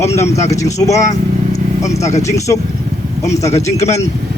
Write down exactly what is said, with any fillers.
Om nam ta ka jing suba, om ta ka jing sup, om ta ka jing kemen.